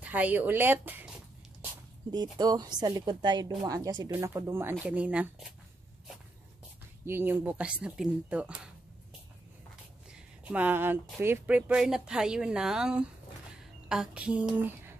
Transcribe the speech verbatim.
tayo ulit dito sa likod tayo dumaan kasi doon ako dumaan kanina. Yun yung bukas na pinto. Mag-prepare na tayo ng aking